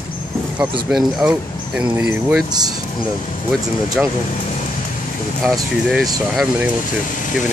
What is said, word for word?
Pup has been out in the woods, in the woods in the jungle for the past few days, so I haven't been able to give any